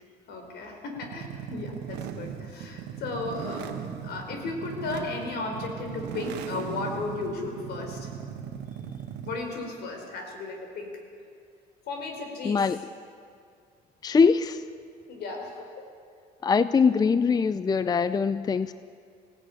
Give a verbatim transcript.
Okay. Yeah, that's good. So, uh, uh, if you could turn any object into pink, uh, what would you choose first? What do you choose first? Actually, like a pink. For me, it's a Mal trees. trees? Yeah. I think greenery is good. I don't think